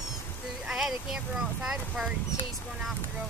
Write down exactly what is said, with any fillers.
I had a camper outside to park, chased one off the road.